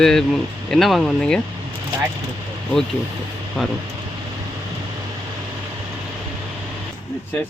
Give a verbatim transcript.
என்ன வாங்க வந்தீங்க? ஓகே ஓகே பாருங்கள்.